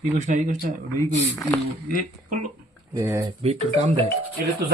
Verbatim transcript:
এই কষ্ট না এই কষ্ট ওই এই করলো এ বিট কাম দেয় এটা তো